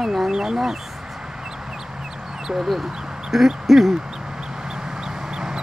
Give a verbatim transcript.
on the nest. Pretty.